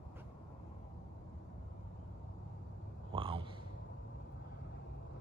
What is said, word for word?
Wow.